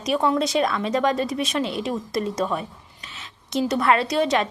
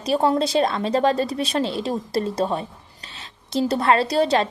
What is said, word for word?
জাতীয় কংগ্রেসের আহমেদাবাদ অধিবেশনে এটি উত্তোলিত হয়। কিন্তু ভারতীয় জাতীয়